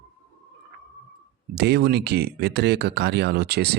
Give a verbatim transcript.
దేవునికి వ్యతిరేక కార్యాలు చేసే